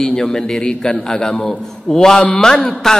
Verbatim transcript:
mendirikan agama. Waman